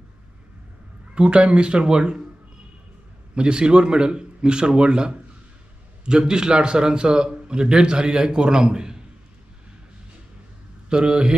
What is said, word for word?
To time mister world म्हणजे silver medal mister वर्ल्डला Jagdish लाड सरांचं म्हणजे डेथ झालेली आहे कोरोनामुळे. तर हे